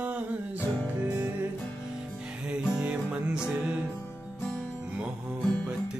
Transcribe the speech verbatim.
नाजुक है ये मंजिल मोहब्बत